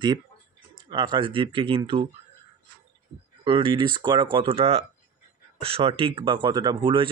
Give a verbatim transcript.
আকাশদ্বীপ আকাশদ্বীপকে কিন্তু রিলিজ করা কতটা সঠিক বা কতটা ভুল হয়েছে